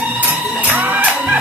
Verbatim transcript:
(no speech)